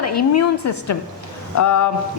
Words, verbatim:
immune system. Uh,